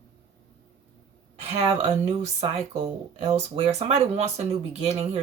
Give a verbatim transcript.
have a new cycle elsewhere. Somebody wants a new beginning here.